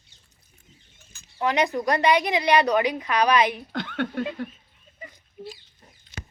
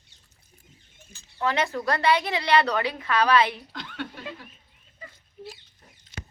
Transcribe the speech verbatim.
ઓને સુગંધ આવી ગઈ ને એટલે આ દોડીને ખાવા આવી